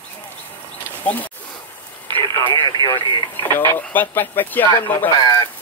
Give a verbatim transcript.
ผมสิบสองแยกทีโอทีเดี๋ยวไปไปไปเคลียร์คนมา